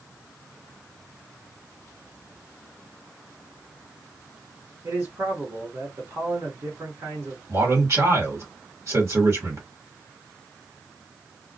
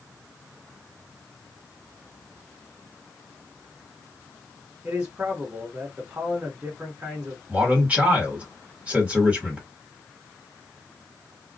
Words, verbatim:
It is probable that the pollen of different kinds of... Modern child, said Sir Richmond.